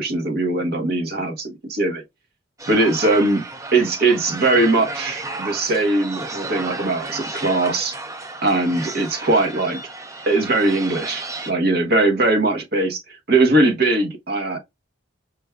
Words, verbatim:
that we all end up needing to have, so you can see everything. But it's um it's it's very much the same thing, like about sort of class, and it's quite like it's very English, like, you know, very very much based. But it was really big. Uh,